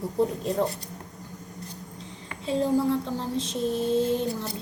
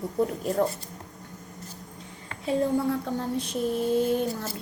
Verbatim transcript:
Bukod og iro. Hello mga kamamshi, mga